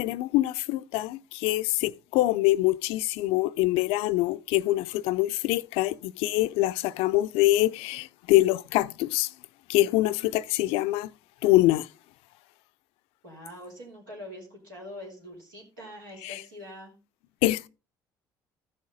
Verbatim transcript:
Tenemos una fruta que se come muchísimo en verano, que es una fruta muy fresca y que la sacamos de, de los cactus, que es una fruta que se llama tuna. Wow, ese nunca lo había escuchado. Es dulcita, es ácida. Es